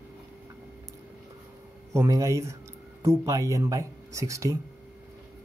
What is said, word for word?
Omega is two pi n by sixty.